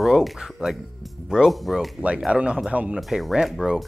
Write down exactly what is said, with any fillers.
broke, like broke, broke. Like, I don't know how the hell I'm gonna pay rent broke.